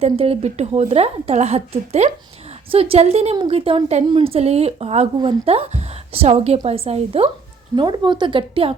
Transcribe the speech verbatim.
ಆಗುತ್ತೆ ಅಂತೇಳಿ ಬಿಟ್ಟು ಹೋದ್ರೆ ತಳ ಹತ್ತುತ್ತೆ. ಸೊ ಜಲ್ದಿನೇ ಮುಗೀತೆ, ಒಂದು ಟೆನ್ ಮಿನಿಟ್ಸಲ್ಲಿ ಆಗುವಂಥ ಶಾವಿಗೆ ಪಾಯಸ ಇದು. ನೋಡ್ಬೋದು ಗಟ್ಟಿ